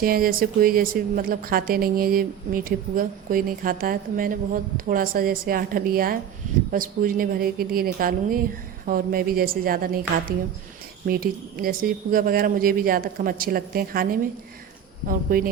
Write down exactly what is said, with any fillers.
हैं जैसे कोई जैसे मतलब खाते नहीं है ये मीठे पुआ, कोई नहीं खाता है, तो मैंने बहुत थोड़ा सा जैसे आटा लिया है, बस पूजने भरे के लिए निकालूंगी। और मैं भी जैसे ज़्यादा नहीं खाती हूँ मीठी, जैसे पुआ वगैरह मुझे भी ज़्यादा कम अच्छे लगते हैं खाने में, और कोई नहीं